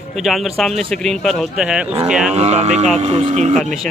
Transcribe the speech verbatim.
तो जानवर सामने स्क्रीन पर होता है, उसके मुताबिक आपको उसकी इंफॉर्मेशन